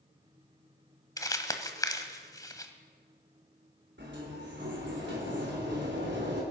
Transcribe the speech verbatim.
(no speech)